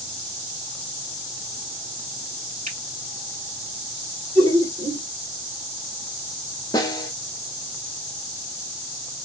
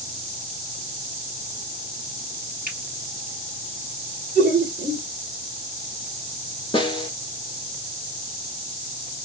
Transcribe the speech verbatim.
(no speech)